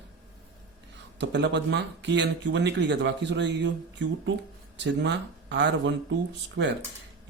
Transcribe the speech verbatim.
તો પહેલા પદમાં કે અને ક્યુ વન નીકળી ગયા તો બાકી શું રહી ગયું? ક્યુ ટુ છેદમાં આર વન ટુ સ્ક્વેર